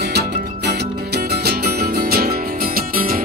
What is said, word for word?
(no speech)